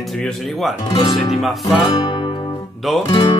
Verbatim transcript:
estribillo sería igual. Do settima fa, do,